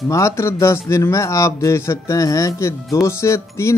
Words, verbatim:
मात्र दस दिन में आप देख सकते हैं कि दो से तीन